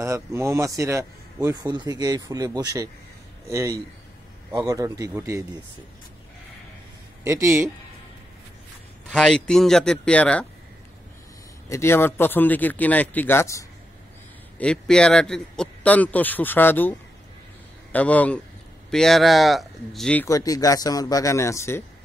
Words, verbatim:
মৌমাছিরা ওই ফুল থেকে এই ফুলে বসে এই অঘটনটি ঘটিয়ে দিয়েছে। এটি থাই তিন জাতের পেয়ারা। এটি আমার প্রথম দিকের কেনা একটি গাছ। এই পেয়ারাটি অত্যন্ত সুস্বাদু এবং পেয়ারা যে কয়টি গাছ আমার বাগানে আছে